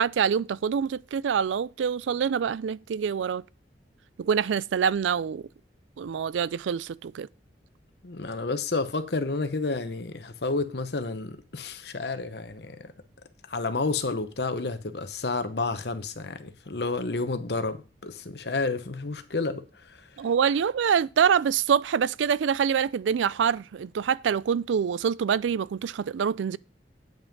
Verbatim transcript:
تعدي عليهم تاخدهم وتتكل على الله وتوصل لنا بقى هناك تيجي ورانا، نكون احنا استلمنا و... والمواضيع دي خلصت وكده. انا بس بفكر ان انا كده يعني هفوت مثلا مش عارف يعني على ما اوصل وبتاع، قولي هتبقى الساعة أربعة خمسة يعني، اللي هو اليوم اتضرب، بس مش عارف مش مشكلة بقى. هو اليوم اتضرب الصبح، بس كده كده خلي بالك الدنيا حر، انتوا حتى لو كنتوا وصلتوا بدري ما كنتوش هتقدروا تنزلوا